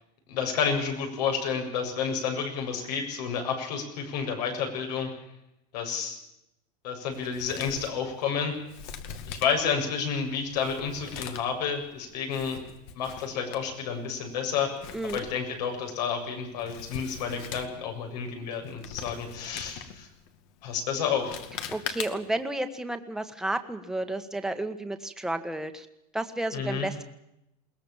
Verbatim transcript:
Das kann ich mir schon gut vorstellen, dass wenn es dann wirklich um was geht, so 'ne Abschlussprüfung der Weiterbildung, dass dass dann wieder diese Ängste aufkommen. Ich weiß ja inzwischen, wie ich damit umzugehen habe, deswegen macht das vielleicht auch schon wieder 'n bisschen besser. Aber Mhm. ich denke doch, dass da auf jeden Fall zumindest meine Gedanken auch mal hingehen werden, um zu sagen: „Pass besser auf.“ Okay, und wenn du jetzt jemandem was raten würdest, der da irgendwie mit struggelt, was wäre so dein Mhm. bester